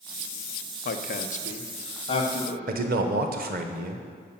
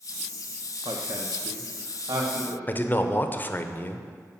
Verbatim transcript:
I can't speak. I did not want to frighten you.